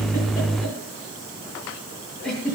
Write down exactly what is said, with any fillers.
(no speech)